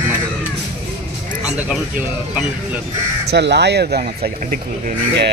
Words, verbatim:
அந்த கம்யூனிட்டி கம்யூனிட்டியில் இருக்குது சார். லாயர் தானே சார் அடுக்கு நீங்கள்